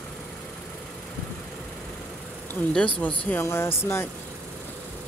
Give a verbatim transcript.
And this was here last night.